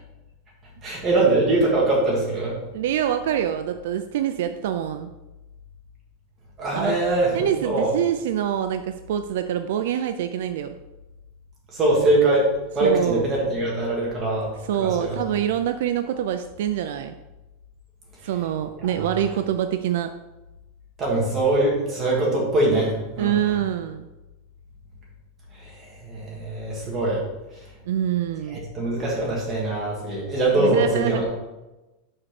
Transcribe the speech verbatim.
え、なんで理由とか分かったりする？理由わかるよ。だって私テニスやってたもん。あれテニスって紳士のなんかスポーツだから暴言吐いちゃいけないんだよ。そう、正解。悪口でペナルティーが与えられるから。そう、多分いろんな国の言葉知ってんじゃない？そのね、悪い言葉的な。多分そういう、そういうことっぽいね。うん。へえ、すごい。うん。ちょっと難しい話したいな、次。じゃあどうぞ、次は。